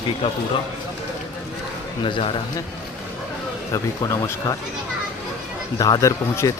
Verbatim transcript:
का पूरा नज़ारा है। सभी को नमस्कार। दादर पहुँचे